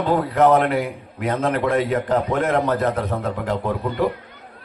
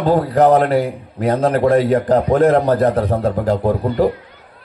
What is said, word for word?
భోగి కావాలని మీ అందరినీ కూడా ఈ యొక్క పోలేరమ్మ జాతర సందర్భంగా కోరుకుంటూ